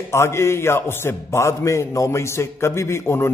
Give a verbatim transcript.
आगे या उससे बाद में नौ मई से कभी भी उन्होंने